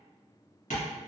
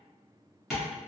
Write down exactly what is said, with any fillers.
(no speech)